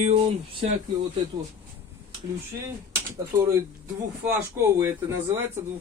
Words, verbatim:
И он всякие вот эти ключи, которые двухфлажковые, это называется